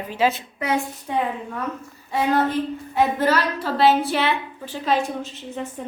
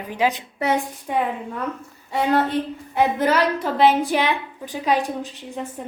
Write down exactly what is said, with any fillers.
Widać? P S cztery, no. E, no i e, broń to będzie... Poczekajcie, muszę się zastanowić.